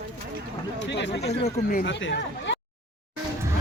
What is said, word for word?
এরকম নেই।